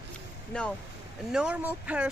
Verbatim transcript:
No, a normal person